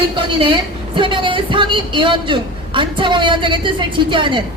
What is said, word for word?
건의는 세 명의 상임위원 중 안창호 위원장의 뜻을 지지하는